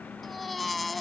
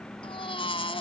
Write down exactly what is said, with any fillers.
(no speech)